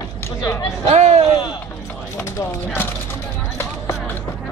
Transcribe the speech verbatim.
哎，成功。